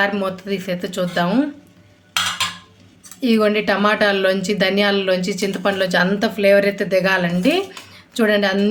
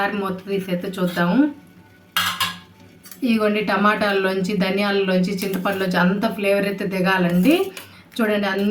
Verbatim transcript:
ఒకసారి మూత తీసేస్తే చూద్దాము. ఇదిగోండి టమాటాల్లోంచి ధనియాలలోంచి చింతపండులోంచి అంత ఫ్లేవర్ అయితే దిగాలండి. చూడండి